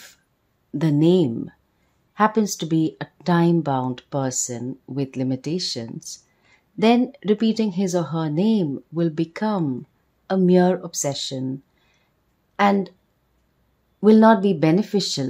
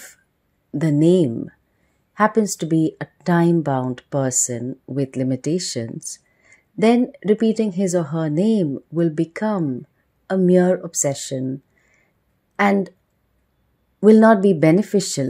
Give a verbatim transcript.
the name happens to be a time-bound person with limitations, then repeating his or her name will become a mere obsession and will not be beneficial